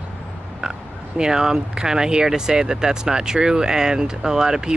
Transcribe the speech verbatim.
you know, I'm kind of here to say that that's not true, and a lot of people